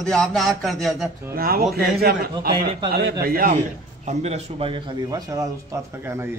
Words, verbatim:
आपने आग कर दिया था ना, वो कहीं भी, अरे भैया हम भी रश्मि भाई के खलीफा शहजाद उस्ताद का कहना ये